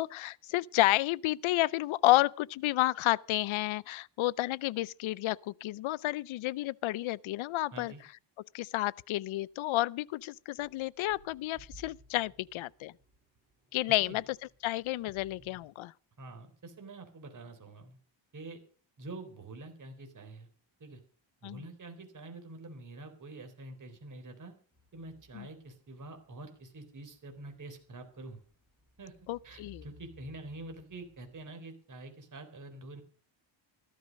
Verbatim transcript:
सिर्फ चाय ही पीते या फिर वो और कुछ भी वहाँ खाते हैं? वो होता है ना कि बिस्किट या कुकीज़ बहुत सारी चीज़ें भी पड़ी रहती है ना वहाँ हाँ पर जी। उसके साथ के लिए, तो और भी कुछ उसके साथ लेते हैं आप कभी या फिर सिर्फ चाय पी के आते हैं? कि नहीं मैं देखिए तो सिर्फ चाय का ही मज़ा लेके आऊँगा? हाँ, जैसे मैं आपको बताना चाहूँगा कि जो भोला के यहाँ की चाय है, ठीक है? हुँ, भोला के यहाँ की चाय में तो मतलब मेरा कोई ऐसा इंटेंशन नहीं रहता कि मैं हुँ। चाय के सिवा और किसी चीज़ से अपना टेस्ट खराब करूँ। ओके। क्योंकि कहीं न कहीं मतलब कि कहते हैं ना कि चाय के साथ अगर दो